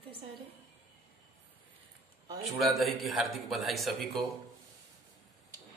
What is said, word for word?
चूड़ा दही की हार्दिक बधाई सभी को।